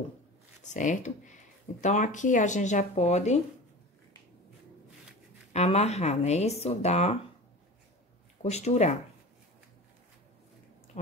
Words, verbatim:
certo? Então, aqui a gente já pode amarrar, né? Isso dá costurar.